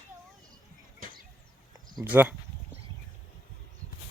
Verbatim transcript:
जा